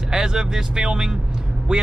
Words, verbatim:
As of this filming,